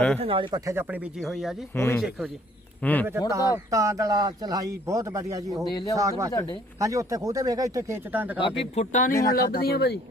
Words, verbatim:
ਇੱਥੇ ਨਾਲ ਹੀ ਪੱਠੇ 'ਚ ਆਪਣੀ ਬੀਜੀ ਹੋਈ ਆ ਜੀ, ਉਹ ਵੀ ਦੇਖੋ ਜੀ। ਤਾਂ ਤਾਂ ਦਲਾ ਚਲਾਈ ਬਹੁਤ ਵਧੀਆ ਜੀ। ਉਹ ਸਾਗ ਵਾਸਤੇ ਹਾਂਜੀ ਉੱਥੇ ਖੂਹ ਤੇ ਵੇਖਾ, ਇੱਥੇ ਖੇਤ ਤਾਂ ਦਿਖਾ। ਕਾਫੀ ਫੁੱਟਾਂ ਨਹੀਂ ਹੁਣ ਲੱਭਦੀਆਂ ਭਾਜੀ।